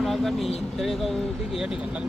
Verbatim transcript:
गावी तळेगाव दिघे या ठिकाणी